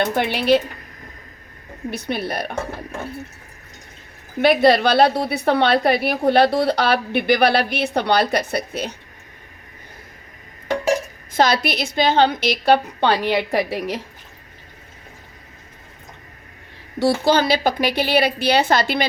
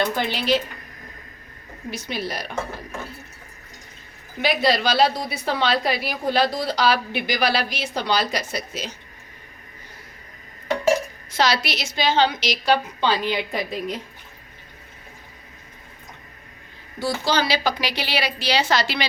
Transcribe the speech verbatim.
हम कर लेंगे। बिस्मिल्लाहिर्रहमानिर्रहीम। मैं घर वाला दूध इस्तेमाल कर रही हूँ, खुला दूध आप डिब्बे वाला भी इस्तेमाल कर सकते हैं। साथ ही इसमें हम एक कप पानी ऐड कर देंगे। दूध को हमने पकने के लिए रख दिया है। साथ ही मैं